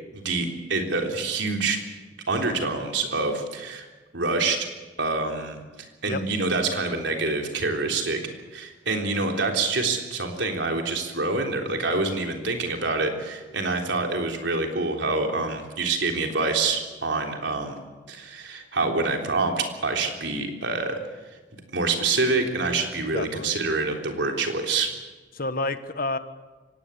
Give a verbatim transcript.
the uh, huge undertones of rushed, um, and Yep. you know that's kind of a negative characteristic. And you know that's just something I would just throw in there. Like I wasn't even thinking about it, and I thought it was really cool how um, you just gave me advice on um, how when I prompt I should be uh, more specific and I should be really Definitely. considerate of the word choice. So like uh